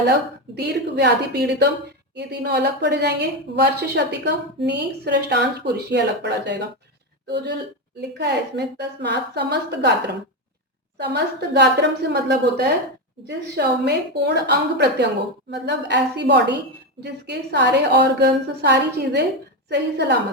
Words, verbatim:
अलग, दीर्घ व्याधि पीड़ितम ये तीनों अलग पढ़े जाएंगे। वर्ष शतिकम नी श्रेष्ठांश पुरुष ये अलग पढ़ा जाएगा। तो जो लिखा है इसमें तस्मात् समस्त गात्रम, समस्त गात्रम से मतलब होता है जिस शव में पूर्ण अंग प्रत्यंग हो, मतलब ऐसी बॉडी जिसके सारे ऑर्गन्स सारी चीजें सही सलामत